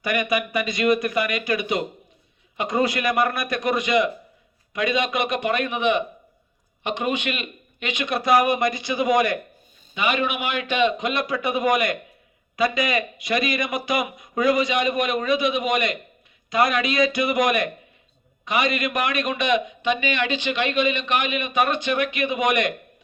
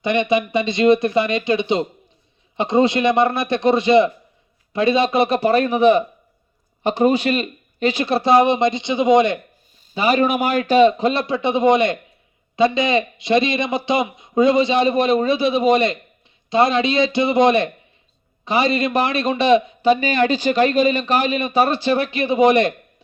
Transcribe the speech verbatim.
തന്നെ തൻ്റെ ജീവിതത്തിൽ താൻ ഏറ്റെടുത്തു. ആ ക്രൂശിലെ മരണത്തെക്കുറിച്ച് പഠിതാക്കളൊക്കെ പറയുന്നത് ആ ക്രൂശിൽ യേശു കർത്താവ് മരിച്ചതുപോലെ, ദാരുണമായിട്ട് കൊല്ലപ്പെട്ടതുപോലെ, തൻ്റെ ശരീരം മൊത്തം ഉഴവുചാല് പോലെ ഉഴുതതുപോലെ, താൻ അടിയേറ്റതുപോലെ, കാരിലും പാണി കൊണ്ട് തന്നെ അടിച്ച് കൈകളിലും കാലിലും തറച്ചിറക്കിയതുപോലെ